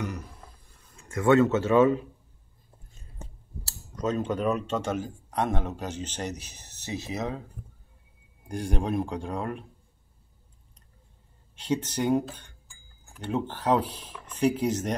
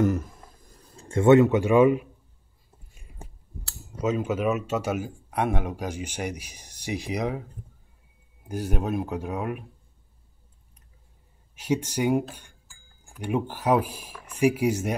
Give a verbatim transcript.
The volume control, volume control total analog, as you say, see here. This is the volume control. Heatsink. Look how thick is the